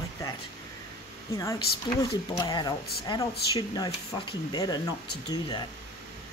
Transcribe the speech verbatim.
like that. You know, exploited by adults. Adults should know fucking better not to do that.